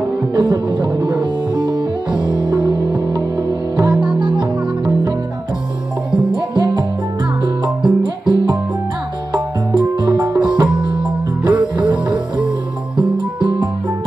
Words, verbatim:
(no speech)